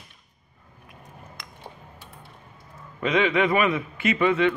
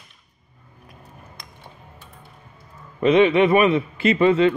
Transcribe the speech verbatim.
Well, there, there's one of the keepers that